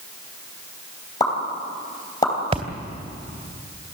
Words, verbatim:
(no speech)